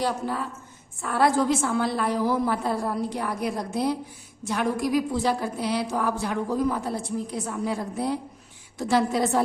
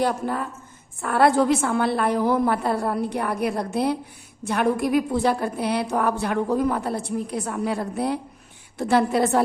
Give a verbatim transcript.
अपना सारा जो भी सामान लाए हो माता रानी के आगे रख दें। झाड़ू की भी पूजा करते हैं तो आप झाड़ू को भी माता लक्ष्मी के सामने रख दें। तो धनतेरस